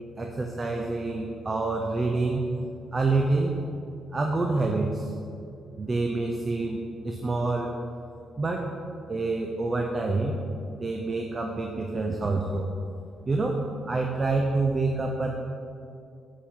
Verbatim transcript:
exercising, or reading a little are good habits. They may seem small, but eh, over time they make a big difference also. You know, I try to wake up at